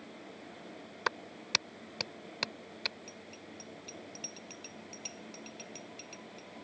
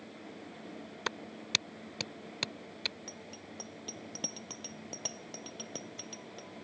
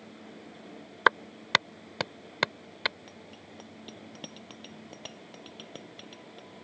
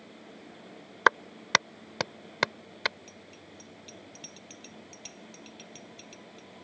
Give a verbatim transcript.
(no speech)